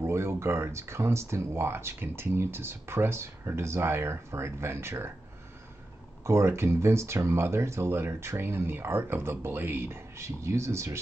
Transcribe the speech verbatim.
Royal Guard's constant watch continued to suppress her desire for adventure. Cora convinced her mother to let her train in the art of the blade. She uses her